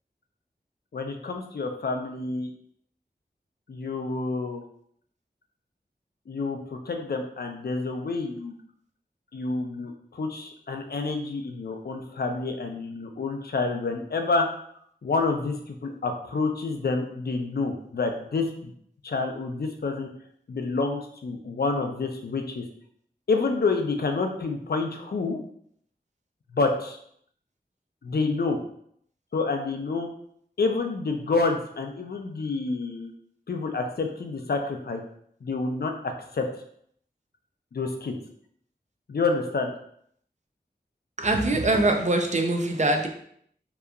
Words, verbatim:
When it comes to your family, you will you will protect them, and there's a way you you you put an energy in your own family and in your own child. Whenever one of these people approaches them, they know that this child or this person belongs to one of these witches, even though they cannot pinpoint who, but they know. So, and they know even the gods and even the people accepting the sacrifice, they will not accept those kids. Do you understand? Have you ever watched a movie that